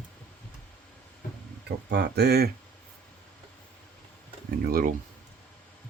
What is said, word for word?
top part there, and your little